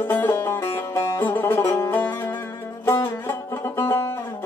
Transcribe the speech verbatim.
(no speech)